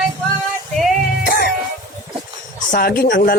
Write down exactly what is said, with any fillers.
Saging ang lalaki.